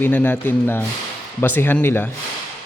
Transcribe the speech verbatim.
sabihin na natin na basehan nila